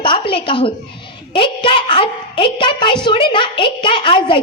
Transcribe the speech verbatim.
बाप लेक आहोत. एक काय आज एक काय पाय सोडे ना एक काय आज जाय.